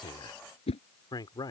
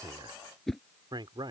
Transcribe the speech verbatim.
Frank Wright